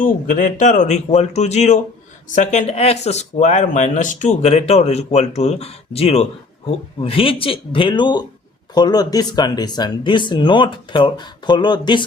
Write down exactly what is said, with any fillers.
To greater और equal to zero. Second x square minus two greater और equal to zero. Which value follow this condition? This not follow this